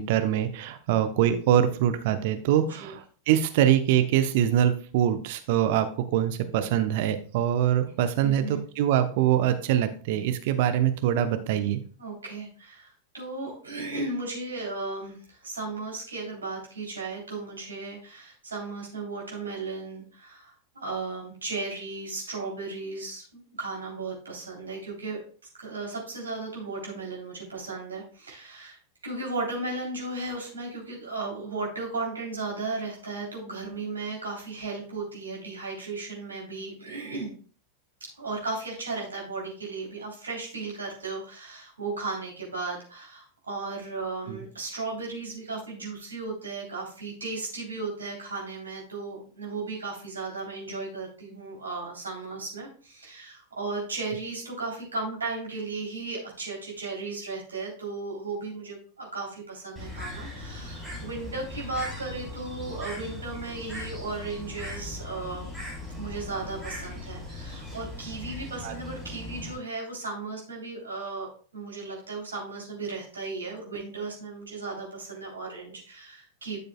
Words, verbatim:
Winter में अ, कोई और फ्रूट खाते हैं। तो इस तरीके के सीज़नल फूड्स अ, आपको कौन से पसंद है? और पसंद है तो जी, क्यों आपको वो अच्छे लगते हैं? इसके बारे में थोड़ा बताइए। ओके। तो मुझे अ, समर्स की अगर बात की जाए तो मुझे समर्स में वाटरमेलन, अ, चेरीज़, स्ट्रॉबेरीज़ खाना बहुत पसंद है, क्योंकि क सबसे ज़्यादा तो वाटरमेलन मुझे पसंद है। क्योंकि वाटरमेलन जो है उसमें, क्योंकि अ, वाटर कंटेंट ज़्यादा रहता है, तो गर्मी में काफ़ी हेल्प होती है डिहाइड्रेशन में भी। और काफ़ी अच्छा रहता है बॉडी के लिए भी, आप फ्रेश फील करते हो वो खाने के बाद। और हुँ। स्ट्रॉबेरीज भी काफ़ी जूसी होते हैं, काफ़ी टेस्टी भी होते हैं खाने में, तो वो भी काफ़ी ज़्यादा मैं इंजॉय करती हूँ समर्स में। और चेरीज़ तो काफ़ी कम टाइम के लिए ही अच्छे अच्छे चेरीज़ रहते हैं, तो वो भी मुझे काफ़ी पसंद है खाना। विंटर की बात करें तो विंटर में यही ऑरेंजेस मुझे ज़्यादा पसंद है। और कीवी भी पसंद है, बट कीवी जो है वो समर्स में भी अ, मुझे लगता है वो समर्स में भी रहता ही है, और विंटर्स में मुझे ज़्यादा पसंद है ऑरेंज की